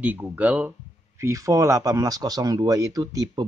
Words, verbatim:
di Google Vivo delapan belas nol dua itu tipe